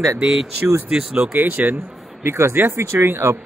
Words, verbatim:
that they choose this location because they are featuring a